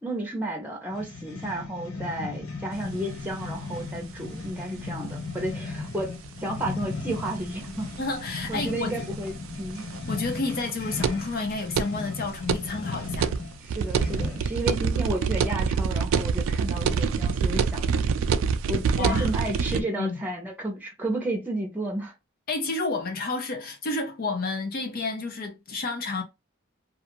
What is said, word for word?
糯米是买的，然后洗一下，然后再加上椰浆，然后再煮，应该是这样的。我的我想法中的计划是这样。哎，我应该不会。嗯，我觉得可以在就是小红书上应该有相关的教程可以参考一下。是的，是的，是因为今天我去了亚超，然后我就看到了椰浆，所以想，我既然这么爱吃这道菜，那可不可不可以自己做呢？哎，其实我们超市就是我们这边就是商场。